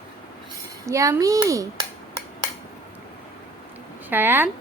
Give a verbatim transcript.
Yummy. Sayan